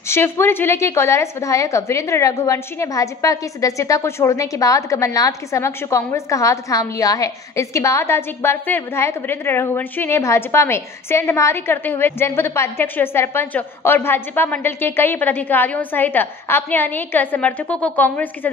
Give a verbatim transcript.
शिवपुरी जिले के कोलारस विधायक वीरेंद्र रघुवंशी ने भाजपा की सदस्यता को छोड़ने के बाद कमलनाथ के समक्ष कांग्रेस का हाथ थाम लिया है। इसके बाद आज एक बार फिर विधायक वीरेंद्र रघुवंशी ने भाजपा में सेंधमारी करते हुए जनपद उपाध्यक्ष, सरपंच और भाजपा मंडल के कई पदाधिकारियों सहित अपने अनेक समर्थकों को कांग्रेस की